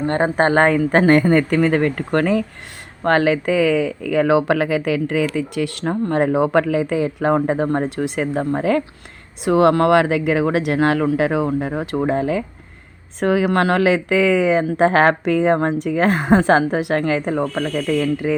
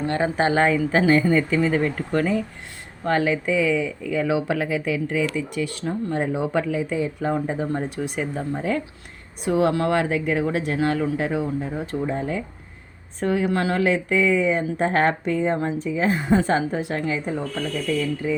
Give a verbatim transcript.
బంగారం తల ఇంత నెత్తి మీద పెట్టుకొని వాళ్ళైతే ఇక లోపలకైతే ఎంట్రీ అయితే ఇచ్చేసినాం. మరి లోపలైతే ఎట్లా ఉంటుందో మరి చూసేద్దాం మరి. సో అమ్మవారి దగ్గర కూడా జనాలు ఉంటారో ఉండరో చూడాలి. సో ఇక మన వాళ్ళు అయితే అంత హ్యాపీగా మంచిగా సంతోషంగా అయితే లోపలకైతే ఎంట్రీ